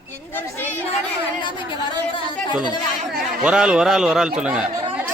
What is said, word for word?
ஒரு ஆள் ஒரு ஆள் ஒரு ஆள் சொல்லுங்க.